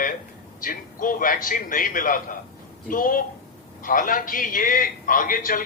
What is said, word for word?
है जिनको वैक्सीन नहीं मिला था। तो हालांकि ये आगे चल